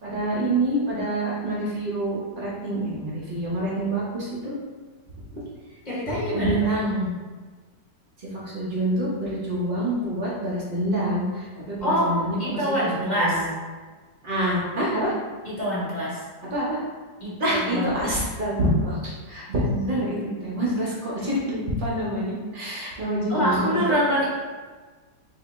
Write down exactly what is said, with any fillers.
Pada ini, pada nge-review rating eh nge-review, nge-rate yang bagus gitu. Ceritanya gimana tuh? Bintang. Si Park Seo Joon tuh berjuang buat balas dendam, tapi balas Oh, dendamnya Itaewon positif. Class. Ah, Hah? Apa? Itaewon Class. Apa apa? Nah, itu Itaewon. astagfirullah. Bener itu Itaewon Class, kok jadi lupa namanya. Nama Oh, aku judulnya. udah nonton